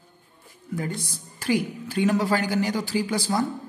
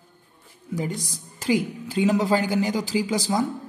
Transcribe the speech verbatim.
that is three. three number find करनी है तो three plus one